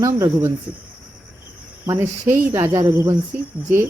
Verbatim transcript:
নাম রঘুবংশী, মানে সেই রাজা রঘুবংশী যে